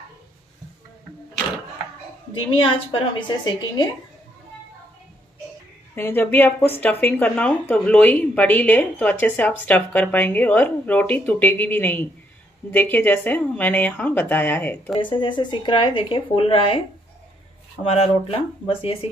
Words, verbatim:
धीमी आंच पर हम इसे सेकेंगे। जब भी आपको स्टफिंग करना हो तो लोई बड़ी ले तो अच्छे से आप स्टफ कर पाएंगे और रोटी टूटेगी भी नहीं। देखिए जैसे मैंने यहाँ बताया है। तो जैसे जैसे सिक रहा है, देखिए फूल रहा है हमारा रोटला। बस ये